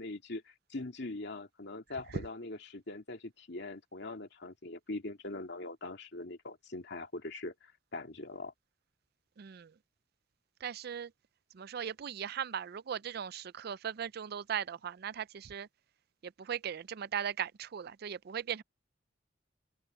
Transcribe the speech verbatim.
那一句金句一样，可能再回到那个时间，再去体验同样的场景，也不一定真的能有当时的那种心态或者是感觉了。嗯，但是怎么说也不遗憾吧，如果这种时刻分分钟都在的话，那它其实也不会给人这么大的感触了，就也不会变成